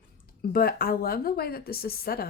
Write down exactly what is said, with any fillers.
But I love the way that this is set up.